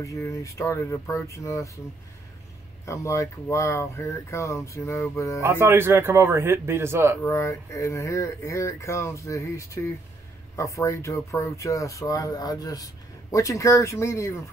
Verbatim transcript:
And he started approaching us, and I'm like, wow, here it comes, you know. But uh, I he, thought he was going to come over and hit, beat us up. Right, and here, here it comes that he's too afraid to approach us. So I, I just, which encouraged me to even